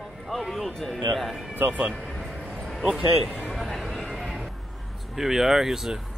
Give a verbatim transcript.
Oh, we all do, yeah. yeah. Felt fun. Okay. So here we are. Here's a